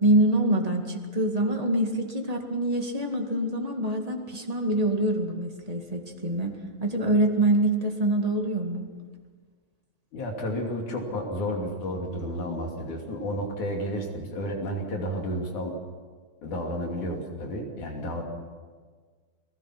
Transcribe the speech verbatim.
Memnun olmadan çıktığı zaman o mesleki tatmini yaşayamadığım zaman bazen pişman bile oluyorum bu mesleği seçtiğime. Acaba öğretmenlikte sana da oluyor mu? Ya tabii bu çok fa- zor bir zor bir durumdan bahsediyorsun. O noktaya gelirse biz öğretmenlikte daha duygusal davranabiliyoruz tabii. Yani daha